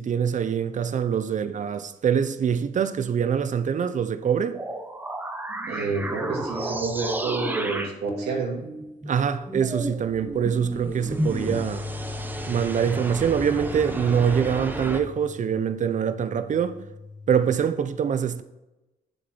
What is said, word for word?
Tienes ahí en casa los de las teles viejitas que subían a las antenas, los de cobre. Eh, creo que sí, son los de estos de los comerciales, ¿no? Ajá, eso sí, también por eso creo que se podía mandar información. Obviamente no llegaban tan lejos y obviamente no era tan rápido, pero pues era un poquito más